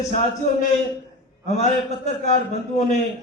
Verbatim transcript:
साथियों ने, हमारे पत्रकार बंधुओं ने